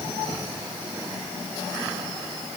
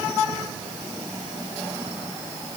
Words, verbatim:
(no speech)